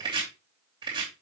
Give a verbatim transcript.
(no speech)